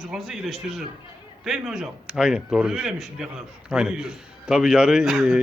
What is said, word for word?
Çocuklarınızı iyileştiririm. Değil mi hocam? Aynen, doğru. Öyle mi şimdiye kadar? Aynen. Tabii yarı